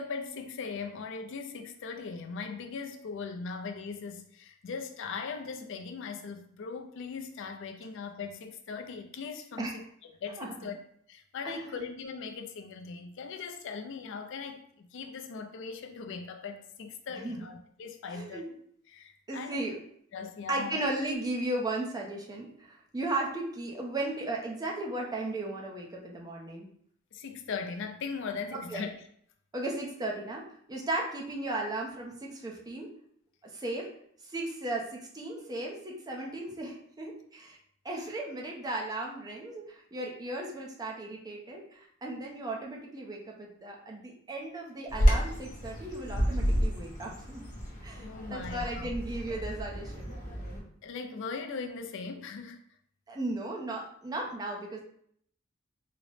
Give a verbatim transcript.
Up at six a m or at least six thirty a m. My biggest goal nowadays is just I am just begging myself, bro, please start waking up at six thirty, at least from six at six thirty. But I couldn't even make it single day. Can you just tell me how can I keep this motivation to wake up at six thirty, not at least five thirty? And it See, does, I yeah. can only give you one suggestion. You have to keep when uh, exactly what time do you want to wake up in the morning? six thirty, nothing more than Okay. six thirty. Okay, six thirty now. You start keeping your alarm from six fifteen, save, six uh, sixteen, save, six seventeen, save. Every minute the alarm rings, your ears will start irritated, and then you automatically wake up at the, at the end of the alarm six thirty, you will automatically wake up. Oh That's my what I can God. give you the suggestion. Like, were you doing the same? No, not not now because